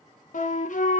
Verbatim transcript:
(no speech)